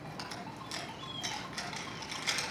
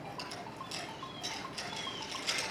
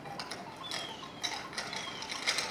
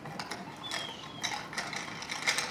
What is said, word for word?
(no speech)